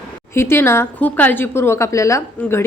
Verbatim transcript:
इथे ना खूप काळजीपूर्वक आपल्याला घडी